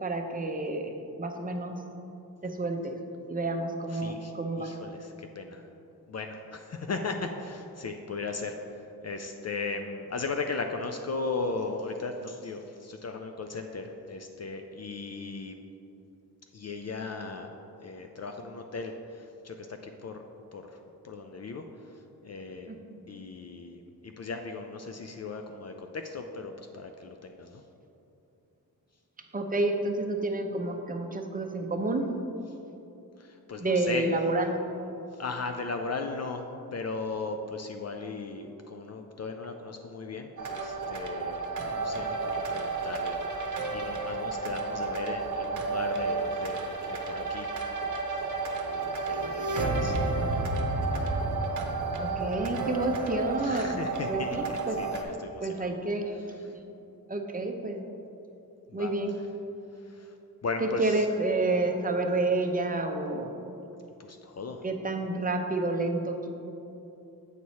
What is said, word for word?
para que más o menos se suelte y veamos cómo, Sí, cómo va. híjoles, qué pena. Bueno, sí, podría ser. Este, haz de cuenta que la conozco ahorita, no, digo, estoy trabajando en call center, este, y, y ella eh, trabaja en un hotel, de hecho que está aquí por, por, por donde vivo, eh, Ujú. y, y pues ya digo, no sé si sirva como de contexto, pero pues para que lo tengas, ¿no? Ok, entonces no tienen como que muchas cosas en común Pues no de sé, laboral. ajá, de laboral no, pero pues igual y como no, todavía no la conozco muy bien, este, no sé ni cómo preguntarle. Y nomás nos quedamos de ver en algún bar de, de, de por aquí el, el viernes. Ok, qué emoción. Pues sí, pues, Sí, también estoy pues hay emocionado. que, ok, pues muy Va. bien. Bueno, ¿Qué quieres pues, eh, saber de ella o pues todo. qué tan rápido, lento